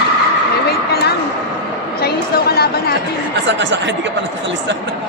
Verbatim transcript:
May wait ka lang. Chinese daw kalaban natin. Asa ka sa hindi ka pa nakasalisa.